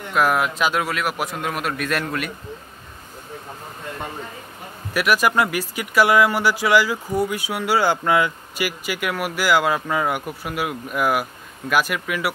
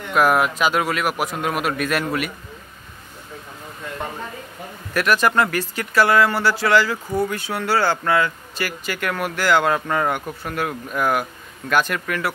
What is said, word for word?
চাদরগুলি বা পছন্দের মতো ডিজাইনগুলি। এটা হচ্ছে আপনার বিস্কিট কালারের মধ্যে চলে আসবে, খুবই সুন্দর আপনার চেক চেকের মধ্যে, আবার আপনার খুব সুন্দর গাছের প্রিন্টও